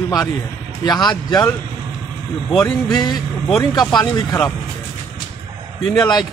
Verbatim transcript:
बीमारी है। यहाँ जल बोरिंग भी बोरिंग का पानी भी खराब हो गया, पीने लायक